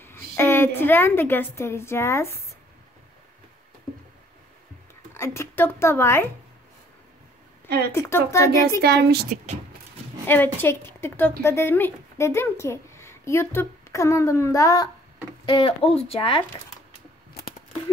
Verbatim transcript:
Ee, tren de göstereceğiz. TikTok'ta var. Evet, TikTok'ta, TikTok'ta göstermiştik. Ki, evet, çektik. TikTok'ta dedim, dedim ki YouTube kanalımda e, olacak.